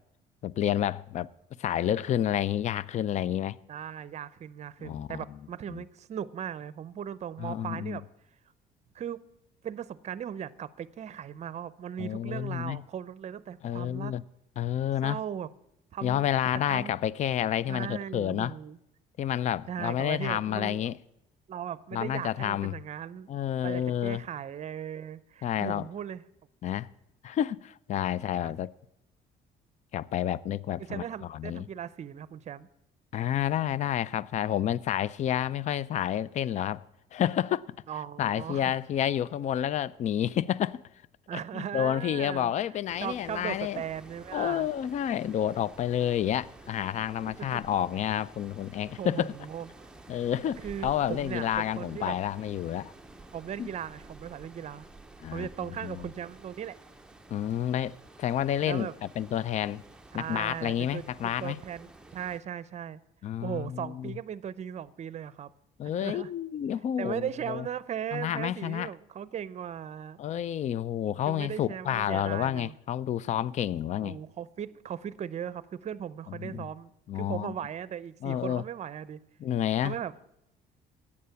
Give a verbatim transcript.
แบบเรียนแบบแบบสายลึกขึ้นอะไรอย่างงี้ยากขึ้นอะไรอย่างงี้ไหมอ่ายากขึ้นยากขึ้นอ๋อแต่แบบมัธยมนี่สนุกมากเลยผมพูดตรงๆมปอืมอืมอืมลายนี่แบบคือเป็นประสบการณ์ที่ผมอยากกลับไปแก้ไขมากเพราะแบบมันเออมีทุกเรื่องราวใช่ไหมครบรถเลยตั้งแต่เออความรักเออเศนะร้าแบบทย้อนเวำลาได้กิจกรรมกลับไปแก้อะไรที่ใช่มันเขินๆเนาะที่มันแบบใช่เราไม่ได้กับอะไรที่แบบทำอะมันไรอย่างงี้เราแบบไม่ได้อเราน่าจะทยากให้มันเป็นอย่างนั้นำเอเราอยากจะอแก้ไขเออใช่โอ้เราผมพูดเลยนะใช่ใช่แบบจะกลับไปแบบนึกแบบคุณแชมป์ได้สมัยก่อนนี้ ทำได้ทำกีฬาสีไหมครับคุณแชมป์อ่าได้ได้ครับใช่ผมเป็นสายเชียร์ไม่ค่อยสายเต้นหรอกครับ อ๋อ สายเชียร์เชียร์อยู่ข้างบนแล้วก็หนี โดนพี่ก็บอกเอ้ยไปไหนชอบเนี่ยชอบโดดสนายเนี่ยแตนใช่ไหมเออล่ะใช่โดดออกไปเลยอย่างเงี้ยหาทางธรรมชาติออกเนี่ยครับคุณคุณเอ็ก โอ้โห เออคือเขาแบบเล่นกีผมเนี่ยเป็นฬากันผมไปคนที่แบบละไม่อยู่ละผมเล่นกีฬาไงผมเป็นสายเล่นกีฬาอ่ผมจะตรงข้ามกับาคุณแชมป์ตรงนี้แหละอืมได้แสดงว่าได้เล่นแล้วแบบแบบเป็นตัวแทนใช่นักบาสอะไรอย่างงี้ไหมเป็นตัวเป็นนักบาสไหมตัวแทนใช่ใช่ใช่อ๋โอ้โหสองอปีก็เป็นตัวจริงสองปีเลยอะครับ เอ้ยโอ้โห แต่ไม่ได้แชมป์นะแพ้ชนะแพ้สีไหมชนะ แบบเขาเก่งกว่าเอ้ยโหเขาไงแต่ไม่ได้สุกแชมป์ก็เสีป่าเหรอหรือว่าไงยดายอยู่เขาดูซ้อมเก่งหรือว่าไงโอ้โหเขาฟิตเขาฟิตกว่าเยอะครับคือเพื่อนผมไม่อ๋อค่อยได้ซ้อมอ๋อคือผมมาไหวอะแต่อีกสี่คนเออเออเขาไม่ไหวอะดิเหนื่อยอะเขาไม่แบบ